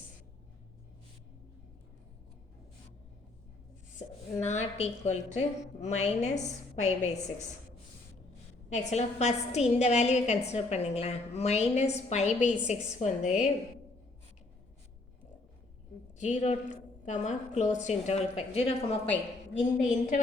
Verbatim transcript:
not equal to minus five by six. ஆக்சுவலாக first இந்த வேல்யூவை consider பண்ணிங்களேன். Minus five by six வந்து zero comma close interval five zero comma five இந்த interval